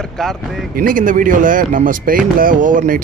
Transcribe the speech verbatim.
கார்த்திக். இன்னைக்கு இந்த வீடியோவில் நம்ம ஸ்பெயினில் ஓவர் நைட்